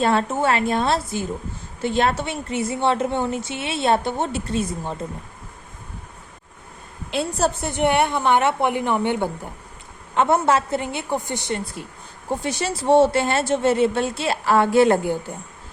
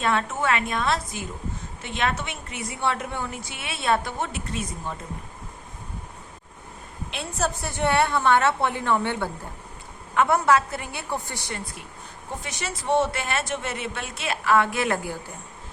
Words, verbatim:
यहाँ to and यहाँ zero, तो या तो वो इंक्रीजिंग ऑर्डर में होनी चाहिए या तो वो डिक्रीजिंग ऑर्डर में। इन सब से जो है हमारा पॉलिनोमियल बनता है। अब हम बात करेंगे कोफिशिएंट्स की। कोफिशिएंट्स वो होते हैं जो वेरिएबल के आगे लगे होते हैं।